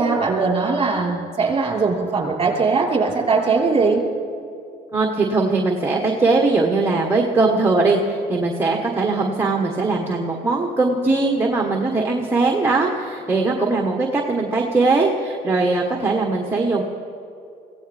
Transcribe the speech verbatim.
Ha, bạn vừa nói là sẽ là dùng thực phẩm để tái chế á, thì bạn sẽ tái chế cái gì? Ờ, thì thường thì mình sẽ tái chế, ví dụ như là với cơm thừa đi, thì mình sẽ có thể là hôm sau mình sẽ làm thành một món cơm chiên để mà mình có thể ăn sáng đó, thì nó cũng là một cái cách để mình tái chế. Rồi, à, có thể là mình sẽ dùng